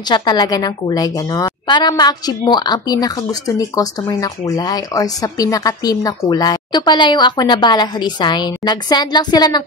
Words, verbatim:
siya talaga ng kulay, gano'n. Para ma-achieve mo ang pinakagusto ni customer na kulay or sa pinaka-team na kulay. Ito pala yung ako na bahala sa design. Nag-send lang sila ng